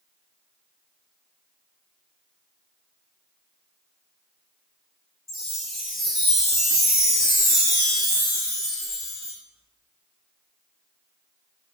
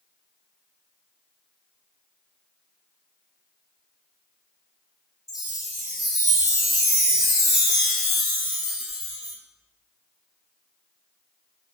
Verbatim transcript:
(no speech)